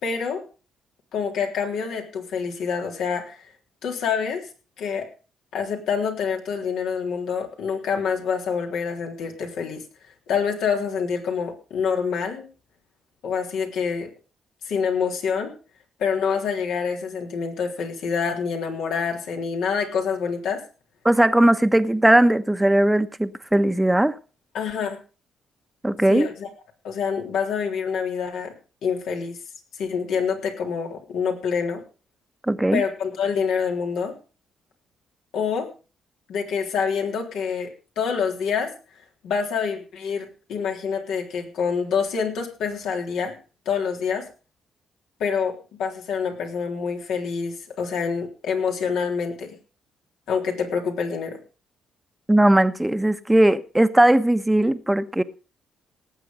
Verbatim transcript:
pero como que a cambio de tu felicidad. O sea, tú sabes que aceptando tener todo el dinero del mundo, nunca más vas a volver a sentirte feliz. Tal vez te vas a sentir como normal o así de que sin emoción, pero no vas a llegar a ese sentimiento de felicidad, ni enamorarse, ni nada de cosas bonitas. O sea, como si te quitaran de tu cerebro el chip felicidad. Ajá, ¿Ok? sí, o sea, o sea, vas a vivir una vida infeliz, sintiéndote como no pleno, ¿Ok? pero con todo el dinero del mundo, o de que sabiendo que todos los días vas a vivir, imagínate de que con doscientos pesos al día, todos los días, pero vas a ser una persona muy feliz, o sea, en- emocionalmente, aunque te preocupe el dinero. No manches, es que está difícil porque